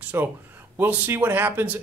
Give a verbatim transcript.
So we'll see what happens.